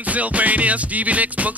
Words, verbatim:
Sylvania, Stevie Nicks, Book